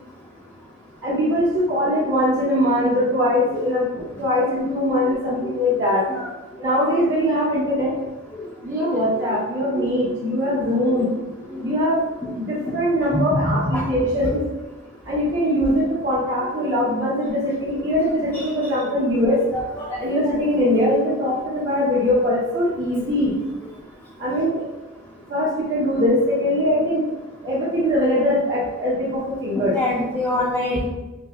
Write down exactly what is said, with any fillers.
And people used to call it once in a month or twice, uh, twice in two months, something like that. Nowadays, when you have internet, you have WhatsApp, you have Meet, you have Zoom, you have different number of applications, and you can use it to contact your loved ones if they're sitting here, if you're sitting, for example, in U S, and you're sitting in India, you can talk to them by a video call. It's so easy. I mean, first we can do this. Secondly, I think everything is available at, at the tip of the fingers. And the online